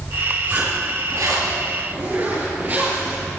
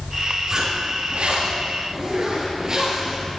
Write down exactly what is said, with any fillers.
(no speech)